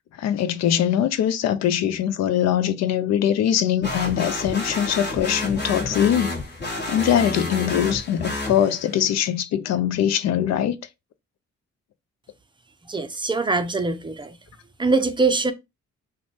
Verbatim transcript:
And education now shows the appreciation for logic and everyday reasoning, and the assumptions are questioned thoughtfully, and clarity improves, and of course, the decisions become rational, right? Yes, you're absolutely right. And education